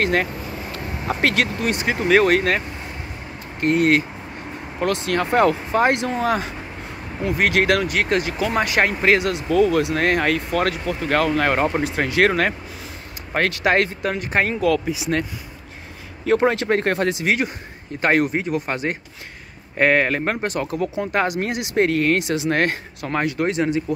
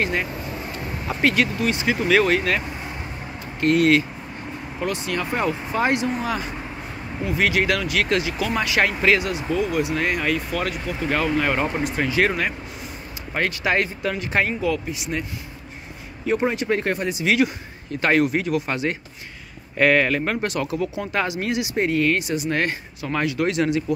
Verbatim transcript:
né? A pedido do inscrito meu aí, né? Que falou assim: Rafael, faz uma, um vídeo aí dando dicas de como achar empresas boas, né? Aí fora de Portugal, na Europa, no estrangeiro, né? Pra gente tá evitando de cair em golpes, né? E eu prometi pra ele que eu ia fazer esse vídeo. E tá aí o vídeo, eu vou fazer. É, lembrando, pessoal, que eu vou contar as minhas experiências, né? São mais de dois anos em Portugal.